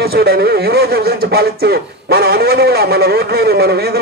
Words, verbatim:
ఈ రోజు గురించి పాలించి మన అనువనువుల మన రోడ్లోని మన వీధులు